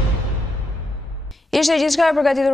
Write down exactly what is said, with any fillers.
Ishte gjithçka e përgatitur